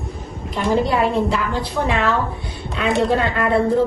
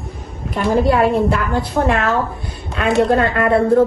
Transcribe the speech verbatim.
Okay, I'm going to be adding in that much for now, and you're going to add a little